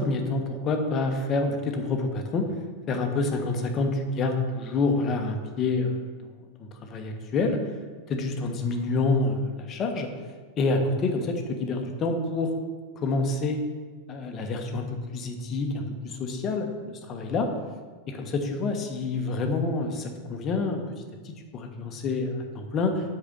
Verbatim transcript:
premier temps, pourquoi pas faire en fait, tu es ton propre patron, faire un peu cinquante cinquante, tu gardes toujours, voilà, un pied, heu, dans ton travail actuel, peut-être juste en diminuant, heu, la charge et à côté, comme ça, tu te libères du temps pour commencer, heu, la version un peu plus éthique, un peu plus sociale de ce travail-là et comme ça, tu vois, si vraiment, heu, ça te convient, petit à petit, tu pourras te lancer à temps plein